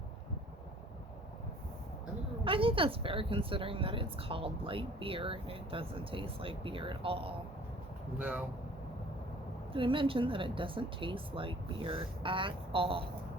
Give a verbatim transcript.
I don't know. I think that's fair considering that it's called light beer and it doesn't taste like beer at all. No. Did I mention that it doesn't taste like beer at all?